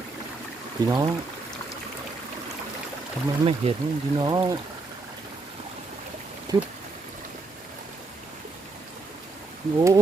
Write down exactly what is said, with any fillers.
พี่น้องทำไมไม่เห็นพี่น้องทึบโอ้